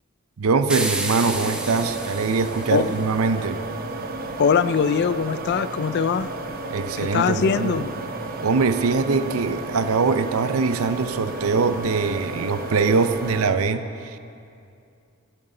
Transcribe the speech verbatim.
Jonfer, mi hermano, ¿cómo estás? Qué alegría escucharte Oh, nuevamente. hola amigo Diego, ¿cómo estás? ¿Cómo te va? ¿Qué Excelente, estás hermano. haciendo? Hombre, fíjate que acabo, estaba revisando el sorteo de los playoffs de la B